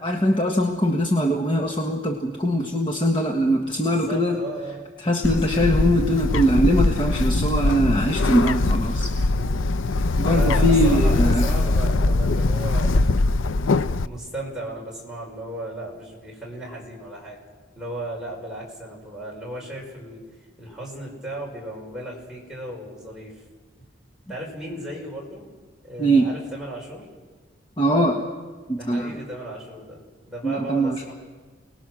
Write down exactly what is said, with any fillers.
عارف انت اصلا ممكن بتسمع الاغنيه اصلا وانت بتكون مبسوط، بس انت لا، لما بتسمع له كده تحس ان انت شايل هموم الدنيا كلها، ليه ما تفهمش؟ بس هو انا عشت معاه خلاص. برضه في مستمتع وانا بسمعه، اللي هو لا مش بيخليني حزين ولا حاجه، اللي هو لا بالعكس، انا ببقى اللي هو شايف ال- الحزن بتاعه بيبقى مبالغ فيه كده وظريف. تعرف مين زيه برضه؟ آه، مين؟ عارف تامر عاشور؟ اه. ده انت حبيبي تامر عاشور، ده ده بقى لا بقعد طبعا. اسمع.